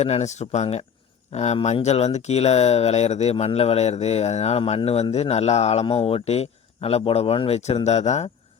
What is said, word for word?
நினச்சிட்ருப்பாங்க மஞ்சள் வந்து கீழே விளையிறது, மண்ணில் விளையிறது. அதனால் மண் வந்து நல்லா ஆழமாக ஓட்டி நல்லா புட புடன்னு வச்சுருந்தா தான்